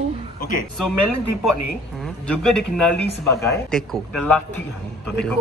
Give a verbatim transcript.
Okay, so melon teapot ni hmm? juga dikenali sebagai teko. Lelaki. Teko.